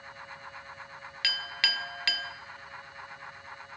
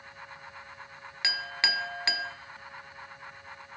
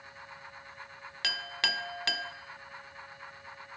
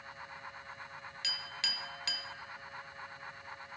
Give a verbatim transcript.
(no speech)